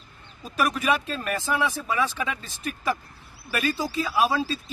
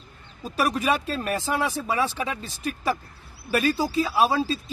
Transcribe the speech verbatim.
उत्तर गुजरात के मेहसाणा से बनासकांठा डिस्ट्रिक्ट तक दलितों की आवंटित